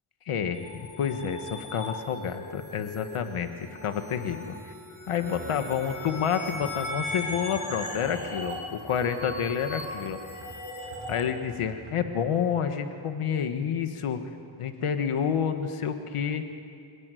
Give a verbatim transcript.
É, pois é, só ficava salgado. Exatamente, ficava terrível. Aí botava um tomate, botava uma cebola, pronto, era aquilo. O quarenta dele era aquilo. Aí ele dizia: é bom, a gente comia isso no interior, não sei o quê.